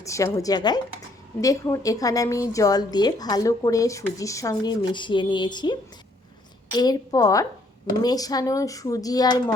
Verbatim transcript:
উৎসাহ জাগায়। দেখুন এখানে আমি জল দিয়ে ভালো করে সুজির সঙ্গে মিশিয়ে নিয়েছি। এরপর মেশানো সুজি আর